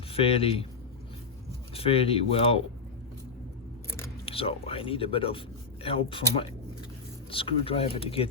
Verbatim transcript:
fairly fairly well, so I need a bit of help from my screwdriver to get